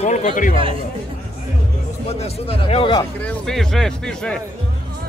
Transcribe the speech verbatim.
Koliko treba? Evo ga, stiže, stiže.